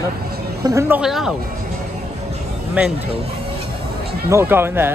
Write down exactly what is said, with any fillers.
knock it out. Mental. Not going there.